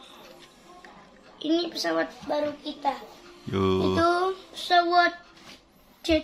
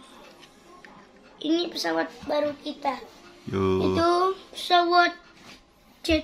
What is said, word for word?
Ini pesawat baru kita. Yo. Itu pesawat